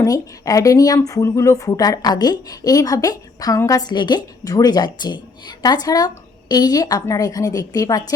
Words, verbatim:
Adenium ফুলগুলো ফোটার আগে এইভাবে ফাঙ্গাস লেগে ঝরে যাচ্ছে। তাছাড়াও এই যে আপনারা এখানে দেখতেই পাচ্ছেন